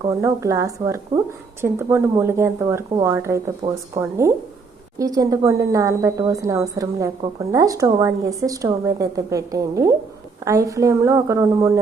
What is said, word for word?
ఒక గ్లాస్ వరకు చింతపండు ములిగేంత వరకు వాటర్ అయితే పోసుకోండి. ఈ చింతపండుని నానబెట్టవలసిన అవసరం లేకోకుండా స్టవ్ ఆన్ చేసి స్టవ్ మీద అయితే పెట్టేయండి. హై ఫ్లేమ్లో ఒక రెండు మూడు